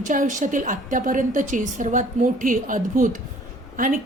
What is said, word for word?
तुमच्या आयुष्यातील आत्तापर्यंतची सर्वात मोठी, अद्भुत आणि